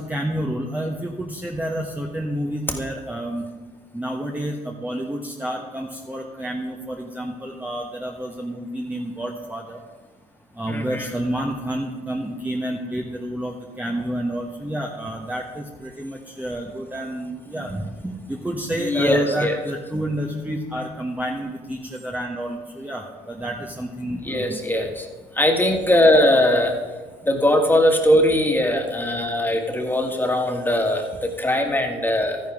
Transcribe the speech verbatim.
cameo role. Uh, if you could say there are certain movies where um, nowadays a Bollywood star comes for a cameo. For example, uh, there was a movie named Godfather, uh, where Mm-hmm. Salman Khan come, came and played the role of the cameo, and also yeah, uh, that is pretty much uh, good. And yeah, you could say uh, Yes, that yes. the two industries are combining with each other, and also yeah, that that is something good. Yes, yes. I think uh, the Godfather story uh, uh, it revolves around uh, the crime and uh,